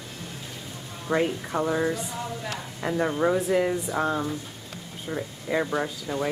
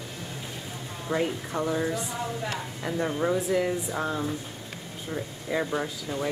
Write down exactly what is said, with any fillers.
bright colors, and the roses um, sort of airbrushed in a way.